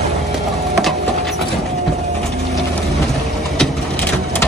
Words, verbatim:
(no speech)